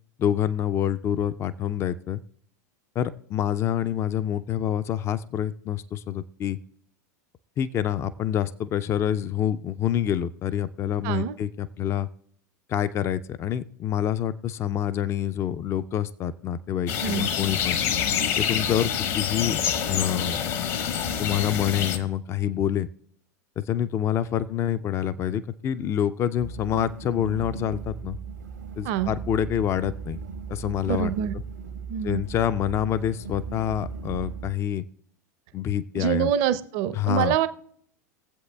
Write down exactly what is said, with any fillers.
दोघांना वर्ल्ड टूरवर पाठवून द्यायचंय. तर माझा आणि माझ्या मोठ्या भावाचा हाच प्रयत्न असतो सतत, की ठीक आहे ना, आपण जास्त प्रेशराईज होऊ होऊनही गेलो, तरी आपल्याला हां. माहिती आहे, की आपल्याला काय करायचंय आणि मला असं वाटतं समाज आणि जो लोकं असतात, नातेवाईक किंवा कोणी पण, ते तुमच्यावर कितीही अ, तुम्हाला म्हणे या मग काही बोले, त्याच्याने तुम्हाला फरक नाही पडायला पाहिजे. का की लोकं जे समाजच्या बोलण्यावर चालतात ना, तेच हां. फार पुढे काही वाढत नाही, असं मला बरोबर. वाटतं. हं. ज्यांच्या मनामध्ये स्वतः अ, काही भीत्या या जुनून असतो. हां. मला वाट